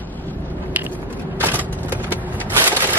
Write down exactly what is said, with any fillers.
(no speech)